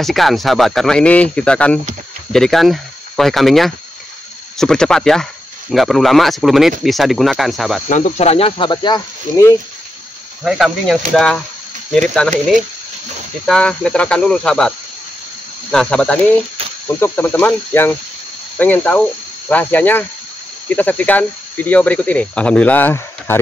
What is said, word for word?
Kasihkan sahabat, karena ini kita akan jadikan proses kambingnya super cepat ya, nggak perlu lama, sepuluh menit bisa digunakan sahabat. Nah untuk caranya sahabat ya, ini proses kambing yang sudah mirip tanah ini kita netralkan dulu sahabat. Nah sahabat tani, untuk teman-teman yang pengen tahu rahasianya, kita saksikan video berikut ini. Alhamdulillah hari